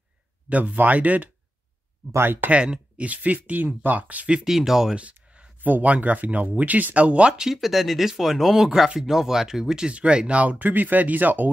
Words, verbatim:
divided by ten is fifteen bucks, fifteen dollars for one graphic novel, which is a lot cheaper than it is for a normal graphic novel actually, which is great. Now, to be fair, these are old